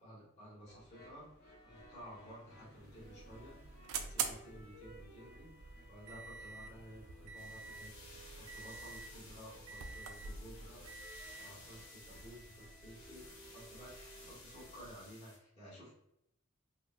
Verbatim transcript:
بعد بعد ما صفيتها هحطها على النار لحد ما تغلي شوية، سيبها تغلي تغلي تغلي، وبعدها أحط معاها البهارات بتاعتي، أحط بصل وبودرة وأحط بودرة وأحط توابل وفلفل، أحط ملح، أحط سكر، يعني يعني شوف